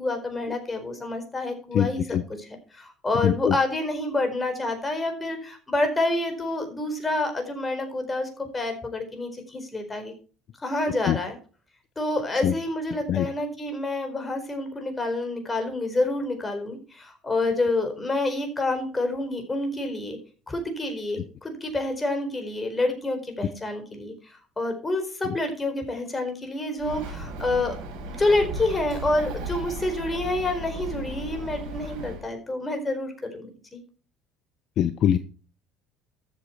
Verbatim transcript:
कुआँ का मेंढक है, वो समझता है जी, कुआँ ही जी, सब जी। कुछ है और वो बिल्कुल। आगे नहीं बढ़ना चाहता या फिर बढ़ता भी है तो दूसरा जो मेंढक होता है उसको पैर पकड़ के नीचे खींच लेता है कि कहाँ जा जी, रहा है। तो जी, ऐसे ही मुझे लगता है राइट। ना कि मैं वहाँ से उनको निकाल निकालूँगी, ज़रूर निकालूँगी और मैं ये काम करूँगी उनके लिए, खुद के लिए, जी, खुद की पहचान के लिए, लड़कियों की पहचान के लिए और उन सब लड़कियों की पहचान के लिए जो अ, जो लड़की हैं और जो मुझसे जुड़ी हैं या नहीं जुड़ी हैं, ये मैटर नहीं करता है, तो मैं ज़रूर करूँगी। जी। बिल्कुल ही